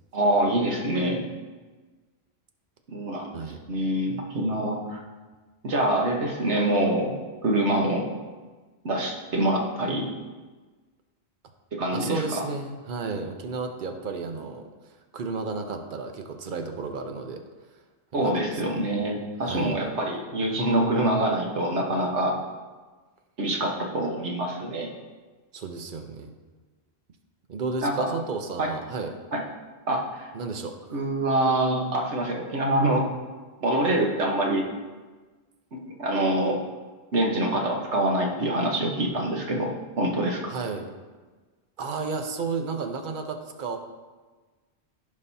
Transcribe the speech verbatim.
ああ、いいですね。そうなんではい。すね。いいな。じゃあ、あれですね。もう、車も出してもらったりって感あ、そうじですか？ですね。はい。沖縄ってやっぱりあの、車がなかったら結構辛いところがあるので、よかそうですったですね。よね。私もやっはい。ぱり友人の車がないとなかなか厳しかったと思いますね。そうですよね。どうですか佐なんか、はい、藤さんは。はい。はい。あ、何でしょ僕は、あ、すいません。沖縄のモノレールってあんまり、あの、現地の方は使わないっていう話を聞いたんですけど、本当ですう。か？はい。ああ、いや、そう、なんか、なかなか使